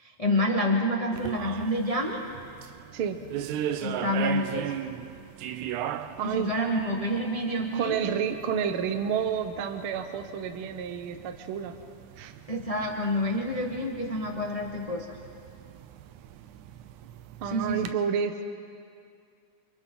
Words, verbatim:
Es más, la última canción, la canción de Jam. Sí. This is uh, Barrington D P R. Ay, ahora mismo veis el vídeo. Con el, ri con el ritmo tan pegajoso que tiene y está chula. Está, cuando veis el videoclip empiezan a cuadrarte cosas. Ay, sí, sí, sí. Pobreza.